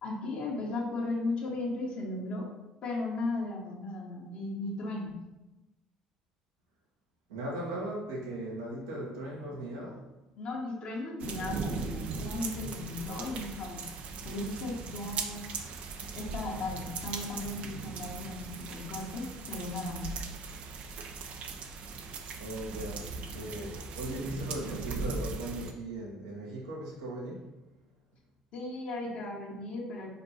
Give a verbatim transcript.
Aquí empezó a correr mucho viento y se nubló, pero nada de agua, nada, nada, ni, ni truenos. Nada, nada de que nadita de truenos ni nada. No, ni truenos ni agua, solamente se nubló y mucha agua. Pero dice que ya esta la tarde, está botando aquí con la arena en el cuarto, pero nada más. Oh, ya. Eh, oye, ¿viste lo del concierto de Bad Bunny aquí en, en México? ¿Viste que va a venir? Sí, ya vi que va a venir, pero